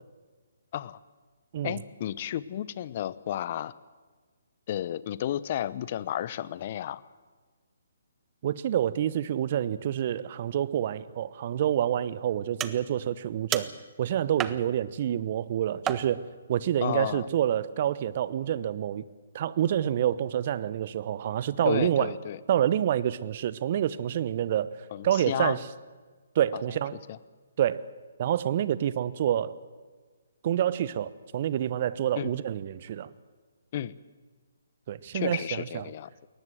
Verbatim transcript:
啊，嗯。哎，你去乌镇的话，呃，你都在乌镇玩儿什么了呀？我记得我第一次去乌镇，也就是杭州过完以后，杭州玩完以后，我就直接坐车去乌镇。我现在都已经有点记忆模糊了，就是我记得应该是哦，坐了高铁到乌镇的某一，它乌镇是没有动车站的那个时候，好像是到了对另外对对，到了另外一个城市，从那个城市里面的桐高铁站，乡对，好桐乡，像是叫，对，然后从那个地方坐公交汽车，从那个地方再坐到乌嗯镇里面去的。嗯，对，现在确实是想想，这个样子。